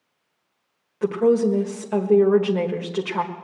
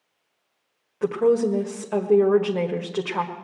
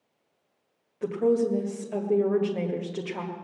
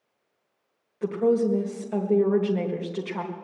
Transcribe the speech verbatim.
The prosiness of the originators detract